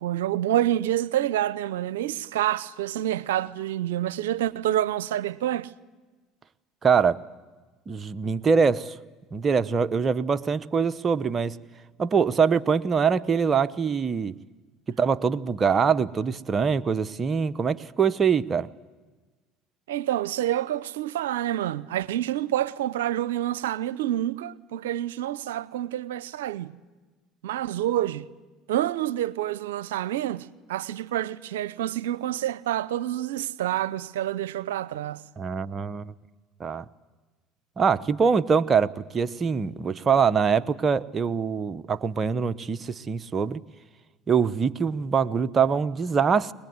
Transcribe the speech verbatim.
Pô, jogo bom hoje em dia, você tá ligado, né, mano? É meio escasso pra esse mercado de hoje em dia. Mas você já tentou jogar um Cyberpunk? Cara, j- me interesso, me interesso. Já- Eu já vi bastante coisa sobre, mas, mas pô, o Cyberpunk não era aquele lá que que tava todo bugado, todo estranho, coisa assim. Como é que ficou isso aí, cara? Então, isso aí é o que eu costumo falar, né, mano? A gente não pode comprar jogo em lançamento nunca, porque a gente não sabe como que ele vai sair. Mas hoje, anos depois do lançamento, a C D Projekt Red conseguiu consertar todos os estragos que ela deixou pra trás. Ah, tá. Ah, que bom então, cara, porque assim, vou te falar, na época eu acompanhando notícias assim sobre, eu vi que o bagulho tava um desastre.